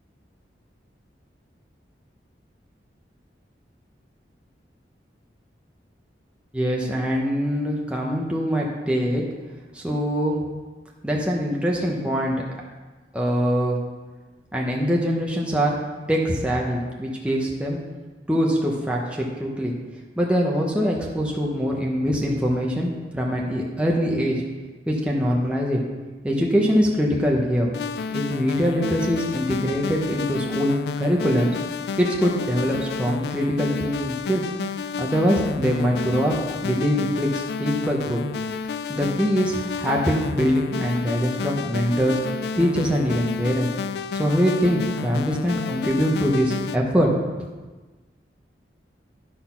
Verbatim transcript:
Yes, and coming to my take, so that's an interesting point. Uh, and younger generations are tech savvy, which gives them tools to fact check quickly. But they are also exposed to more in- misinformation from an e- early age, which can normalize it. Education is critical here. If media literacy is integrated into school curriculums, kids could develop strong critical thinking skills. Otherwise, they might grow up believing tricks equal truth. The key is habit building and guidance from mentors, teachers, and even parents. So, how do you think families can contribute to this effort?